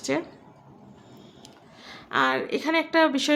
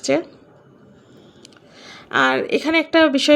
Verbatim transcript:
আর এখানে একটা বিষয়